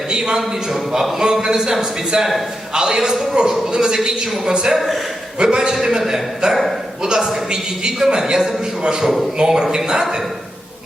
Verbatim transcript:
Ні, Іван, нічого. Ми вам принесемо спеціально. Але я вас попрошу, коли ми закінчимо концерт, ви бачите мене, так? Будь ласка, підійдіть до мене, я запишу ваш номер кімнати.